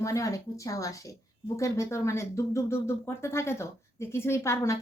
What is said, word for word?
মনে অনেক উৎসাহ আসে, বুকের ভেতর মানে দুব দুব দুব দুব করতে থাকে তো যে কিছুই পারবো না